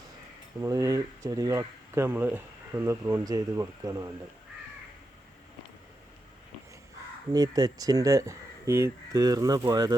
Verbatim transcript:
നമ്മൾ ഈ ചെടികളൊക്കെ നമ്മൾ ഒന്ന് പ്രൂൺ ചെയ്ത് കൊടുക്കുകയാണ് വേണ്ടത്. ഇനി ഈ തെച്ചിൻ്റെ ഈ തീർന്നു പോയത്